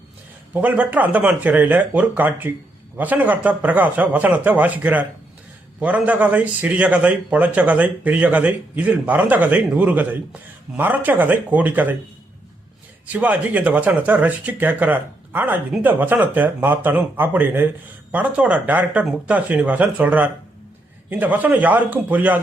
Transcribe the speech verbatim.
புகழ்பெற்ற அந்தமான் சிறையில் ஒரு காட்சி. வசனகர்த்தா பிரகாச வசனத்தை வாசிக்கிறார். பிறந்த கதை சிறிய கதை, பொழைச்ச கதை பெரிய கதை, இதில் மறந்த கதை நூறு கதை, மறைச்ச கதை கோடி கதை. சிவாஜி இந்த வசனத்தை ரசிச்சு கேட்கிறார். ஆனா இந்த வசனத்தை மாத்தணும் அப்படின்னு படத்தோட டைரக்டர் முக்தா சீனிவாசன் சொல்றார். இந்த வசனம் யாருக்கும் புரியாது.